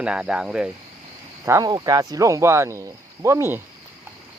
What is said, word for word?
หน้าด่างเลยถามโอกาสสิลงบ่นี่บ่มี